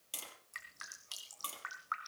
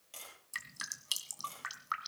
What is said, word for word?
(no speech)